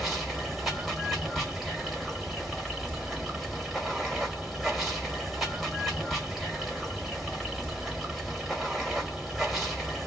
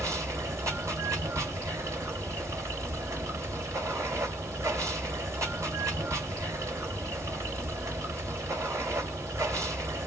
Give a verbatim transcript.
(no speech)